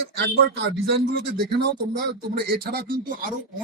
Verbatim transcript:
একবার ডিজাইন গুলোকে দেখে নাও তোমরা তোমরা এছাড়া কিন্তু আরো